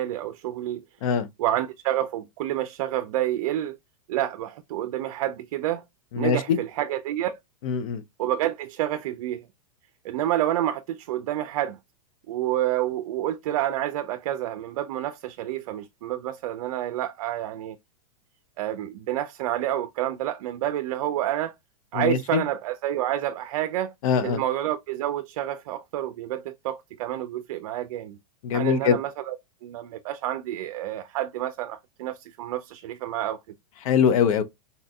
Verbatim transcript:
أو شغلي آه. وعندي شغف وكل ما الشغف ده يقل، لأ باحط قدّامي حد كده نجح في ماشي. الحاجة ديّة إمم، إمم. وباجدد شغفي فيها، إنما لو أنا ما حطيتش قدّامي حد و وقُلت لأ أنا عايز أبقى كذا من باب منافسة شريفة، مش من باب مثلًا إن أنا لأ يعني آمم بنفْسٍ عليه أو الكلام ده، لأ من باب اللي هو أنا عايز ماشي. فعلًا أبقى زيه، عايز أبقى حاجة، آه، آه. الموضوع دوّة بيزوّد شغفي أكتر وبيجدد طاقتي كمان وبيفرق معايا جامد، عن جميل إن أنا جدًا. مثلًا ما ما يبقاش عندي آآ حد مثلًا أحط نفْسي في منافسة شريفة معاه أو كده. حلو أوي، أوي.